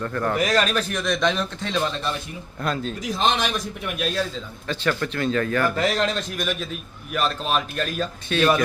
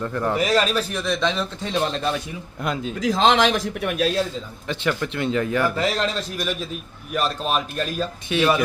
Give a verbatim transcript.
ਫਿਰ ਆ ਦੇਗਾ ਨਹੀਂ ਮੱਛੀ ਉਹਦੇ ਇਦਾਂ ਕਿੱਥੇ ਲਵਾ ਲੱਗਾ ਮੱਛੀ ਨੂੰ ਹਾਂਜੀ ਇਹਦੀ ਹਾਂ ਨਾ ਮੱਛੀ ਪਚਵੰਜਾ ਹਜ਼ਾਰ ਦੀ ਦੇ ਦਾਂਗੇ ਅੱਛਾ ਪਚਵੰਜਾ ਹਜ਼ਾਰ ਦੇਗਾ ਨਹੀਂ ਮੱਛੀ ਵੇਲੋ ਜਿਹਦੀ ਯਾਰ ਕੁਆਲਿਟੀ ਵਾਲੀ ਆ